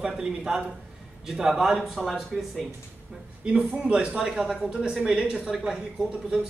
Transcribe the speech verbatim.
oferta limitada de trabalho e dos salários crescentes. Né? E no fundo a história que ela está contando é semelhante à história que o Arrighi conta para os anos